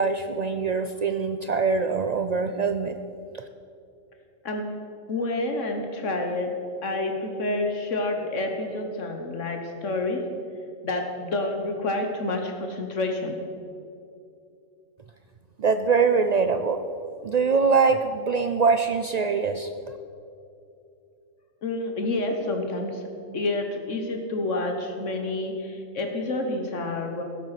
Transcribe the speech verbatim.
When you're feeling tired or overwhelmed? Um, when I'm tired, I prefer short episodes and light stories that don't require too much concentration. That's very relatable. Do you like bling watching series? Mm, yes, sometimes it's easy to watch many episodes. It's a